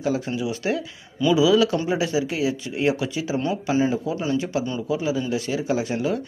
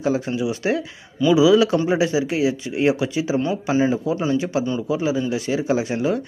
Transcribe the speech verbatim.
collection చూస్తే మూడు రోజులు కంప్లీట్ అయ్యేసరికి ఈ యొక్క చిత్రము పన్నెండు కోట్ల నుంచి పదమూడు కోట్ల రేంజ్లో షేర్ కలెక్షన్లు